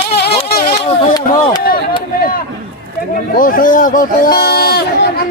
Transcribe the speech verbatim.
Gol saya, gol saya. Gol saya, gol saya.